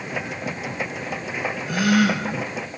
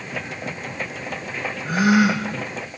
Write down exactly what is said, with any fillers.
(no speech)